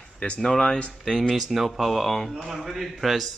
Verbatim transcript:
There's no lights, that means no power on. Press